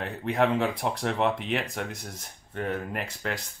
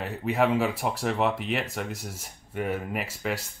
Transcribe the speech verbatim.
We haven't got a Toxo Viper yet, so this is the next best